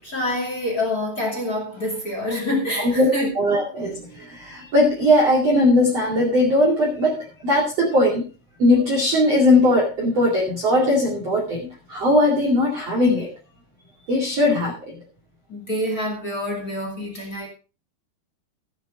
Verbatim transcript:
try uh, catching up this year. I'm very honest. But yeah, I can understand that they don't put, but that's the point. Nutrition is import, important, salt is important. How are they not having it? They should have it. They have weird way of eating. I